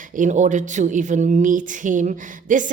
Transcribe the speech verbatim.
in order to even meet him. This